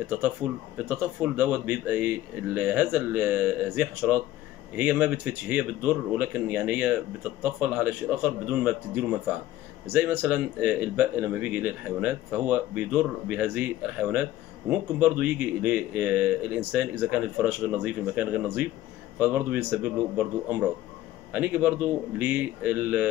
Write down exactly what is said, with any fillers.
التطفل. التطفل دوت بيبقى ايه؟ هذا هذه الحشرات هي ما بتفتش، هي بتضر، ولكن يعني هي بتتطفل على شيء اخر بدون ما بتديله منفعه. زي مثلا البق لما بيجي للحيوانات فهو بيضر بهذه الحيوانات، وممكن برضو يجي للانسان اذا كان الفراش غير نظيف، المكان غير نظيف، فبرضو بيسبب له برضو امراض. هنيجي برضو لل